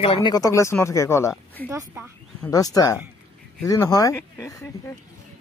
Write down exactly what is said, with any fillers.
আপুনি কত গ্লাছ নত থাকে কলা দহটা দহটা যদি নহয়